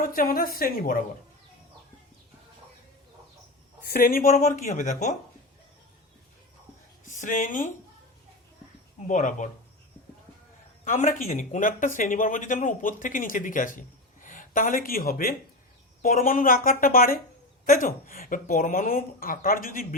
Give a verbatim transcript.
হচ্ছে আমাদের শ্রেণী বরাবর। শ্রেণী বরাবর কি হবে দেখো, শ্রেণী বরাবর আমরা কি জানি, কোন একটা শ্রেণী বরাবর যদি আমরা উপর থেকে নিচের দিকে আসি তাহলে কি হবে, পরমাণুর আকারটা বাড়ে, তাই তো? পরমাণুর আকার যদি